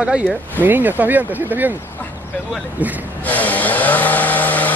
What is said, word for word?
La calle, ¿eh? Mi niño, ¿estás bien? ¿Te sientes bien? Ah, me duele.